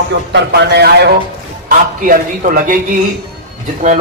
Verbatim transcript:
के उत्तर पढ़ने आए हो, आपकी अर्जी तो लगेगी ही। जितने